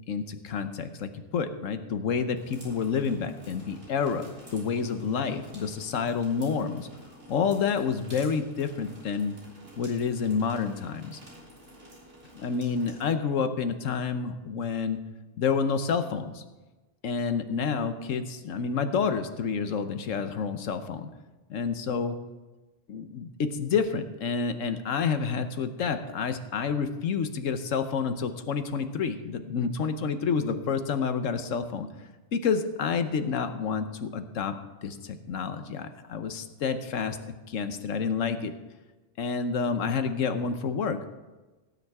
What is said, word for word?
into context, like you put, right? The way that people were living back then, the era, the ways of life, the societal norms, all that was very different than what it is in modern times. I mean, I grew up in a time when there were no cell phones. And now kids, I mean, my daughter's three years old and she has her own cell phone. And so it's different. And, and I have had to adapt. I, I refused to get a cell phone until twenty twenty-three. The, twenty twenty-three was the first time I ever got a cell phone because I did not want to adopt this technology. I, I was steadfast against it. I didn't like it. And um, I had to get one for work.